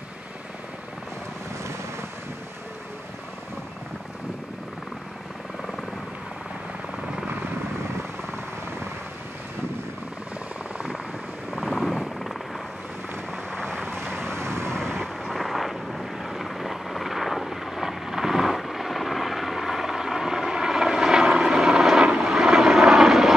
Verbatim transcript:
(no speech)